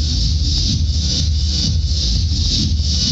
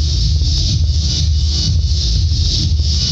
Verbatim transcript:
(no speech)